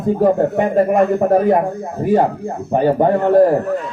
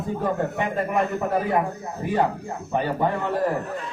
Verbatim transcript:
Singgo pendek lagi pada Rian. Rian bayang-bayang oleh